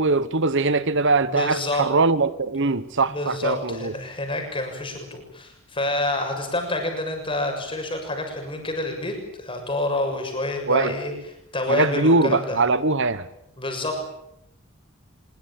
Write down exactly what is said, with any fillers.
رطوبه زي هنا كده بقى، انت قاعد بالظبط. حران وما امم صح صح كلامك بالظبط، مظبوط. هناك مفيش رطوبة. فهتستمتع جدا ان انت تشتري شوية حاجات حلوين كده للبيت، عطارة وشوية بقى كويس. ايه، حاجات توابل بيور والكلام بقى على ده. ابوها يعني. بالظبط.